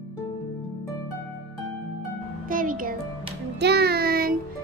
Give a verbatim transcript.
There we go. I'm done.